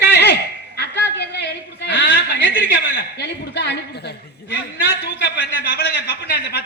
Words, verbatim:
அக்காவுக்கு எதிராக எலி புடுக்கா எந்திரிக்காம எலி புடுக்கா அணி புடுக்கா என்ன தூக்க பண்ண அவளை கப்பு